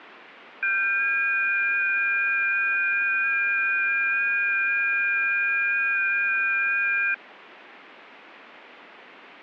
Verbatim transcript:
(no speech)